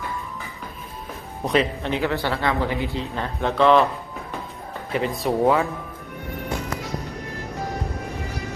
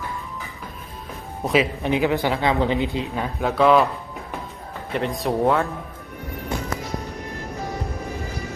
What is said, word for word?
โอเคอันนี้ก็เป็นสำนักงานมูลนิธินะแล้วก็จะเป็นสวน